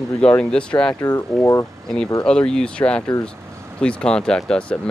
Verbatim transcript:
regarding this tractor or any of our other used tractors, please contact us at